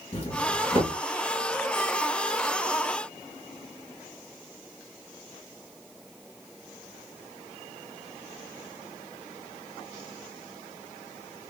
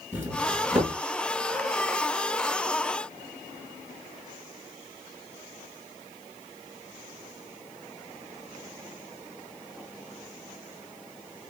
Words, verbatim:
(no speech)